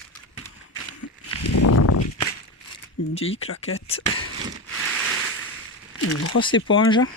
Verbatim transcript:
Une vieille claquette. Une grosse éponge.